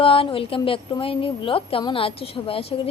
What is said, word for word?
Welcome back to my new blog. কেমন আছো সবাই? আশা করি